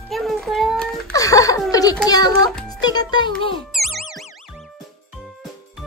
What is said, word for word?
でもこれはプリキュアも捨てがたいね。